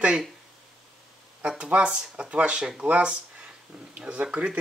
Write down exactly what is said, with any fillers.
от вас, от ваших глаз закрытой